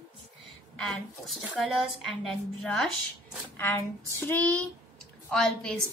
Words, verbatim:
and poster colors, and then brush, and three oil paste